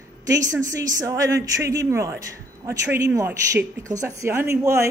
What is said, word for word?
Decency, so I don't treat him right. I treat him like shit because that's the only way